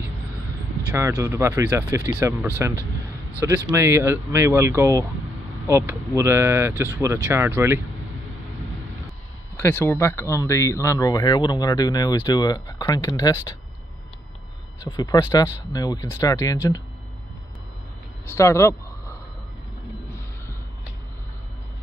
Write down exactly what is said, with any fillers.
charge of the battery is at fifty-seven percent, so this may uh, may well go up with a just with a charge really. Okay, so we're back on the Land Rover here. What I'm going to do now is do a, a cranking test. So if we press that, now we can start the engine. Start it up.